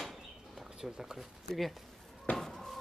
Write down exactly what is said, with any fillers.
Так, все, закрыл. Привет.